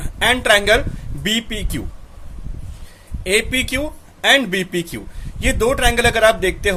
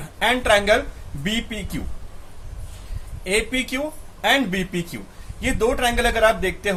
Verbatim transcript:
and triangle B P Q, A P Q and B P Q। ये दो triangle अगर आप देखते हो